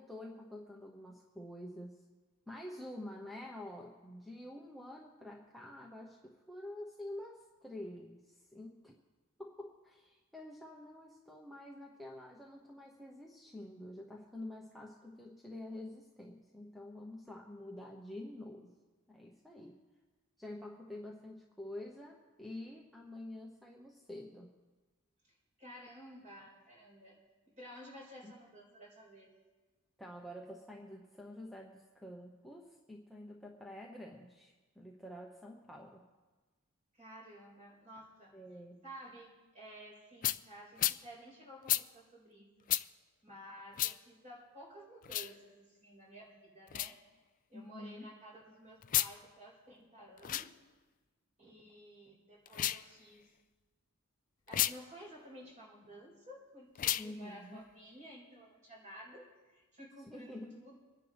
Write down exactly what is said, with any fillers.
Estou empacotando algumas coisas. Mais uma, né? Ó, de um ano pra cá, eu acho que foram assim umas três. Então, eu já não estou mais naquela, já não estou mais resistindo. Já tá ficando mais fácil porque eu tirei a resistência. Então vamos lá, mudar de novo. É isso aí. Já empacotei bastante coisa e amanhã saímos cedo. Caramba, caramba. E pra onde vai ser essa mudança dessa vez? Então agora eu tô saindo de São José dos Campos e tô indo pra Praia Grande, no litoral de São Paulo. Caramba, nossa. É. Sabe, é, sim, a gente até nem chegou a conversar sobre isso, mas eu fiz poucas mudanças assim na minha vida, né? Eu morei na casa dos meus pais até os trinta anos e depois eu fiz. Não foi exatamente uma mudança, porque eu era novinha, então não tinha nada, fui comprando tudo.